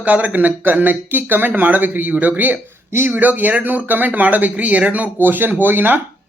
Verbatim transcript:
ನಕ್ಕಿ comment ಮಾಡಬೇಕ್ರಿ ಈ ವಿಡಿಯೋಗ್ರಿ ಈ ವಿಡಿಯೋಗೆ ಎರಡು ನೂರು ಕಮೆಂಟ್ ಮಾಡಬೇಕ್ರಿ ಎರಡು ನೂರು ಕ್ವಶನ್ ಹೋಗಿ ನಾ